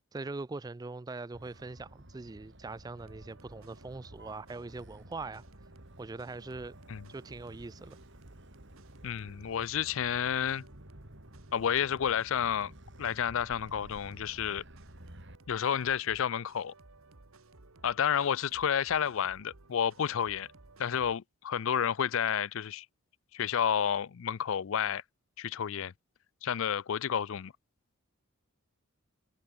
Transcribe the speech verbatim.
在这个过程中，大家就会分享自己家乡的那些不同的风俗啊，还有一些文化呀，我觉得还是就挺有意思的。嗯，我之前啊，我也是过来上来加拿大上的高中，就是有时候你在学校门口啊，当然我是出来下来玩的，我不抽烟，但是很多人会在就是学校门口外去抽烟，上的国际高中嘛。